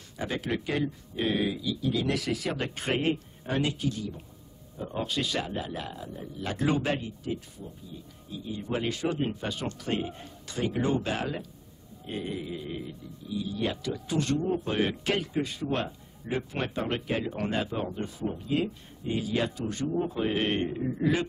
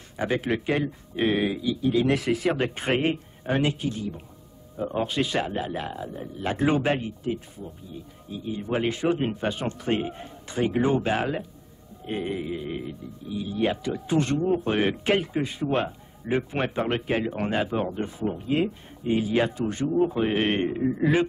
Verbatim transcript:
avec lequel euh, il est nécessaire de créer un équilibre. Or, c'est ça, la, la, la globalité de Fourier. Il, il voit les choses d'une façon très, très globale. Et il y a toujours, euh, quel que soit le point par lequel on aborde Fourier, il y a toujours euh, le